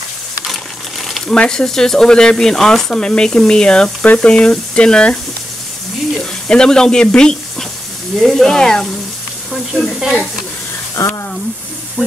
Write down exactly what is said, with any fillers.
My sister's over there being awesome and making me a birthday dinner. Yeah. And then we're gonna get beat. Yeah. yeah. Punch in the face. Um, we